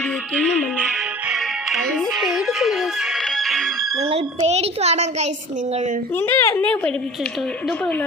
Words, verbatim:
നിങ്ങൾ പേടിക്കുവാണ് ഗൈസ്. നിങ്ങൾ നിന്റെ തന്നെ പഠിപ്പിച്ചിട്ട്